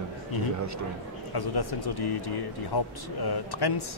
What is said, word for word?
die mhm. wir herstellen. Also das sind so die, die, die Haupttrends,